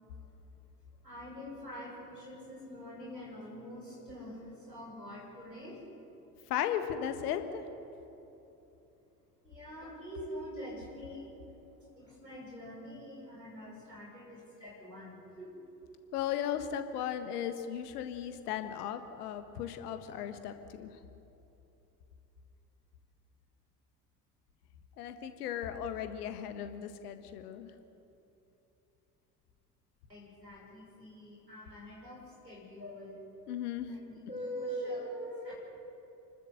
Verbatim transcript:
I did five push-ups this morning and almost uh, saw God today. Five, that's it? Yeah, please don't judge me. It's my journey and I've started with step one. Well, you know, step one is usually stand up, uh, push ups are step two. And I think you're already ahead of the schedule. Exactly. See, I'm ahead of schedule. I Mm-hmm. need to push up, stand